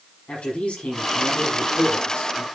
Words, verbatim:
After these came a number of the tables,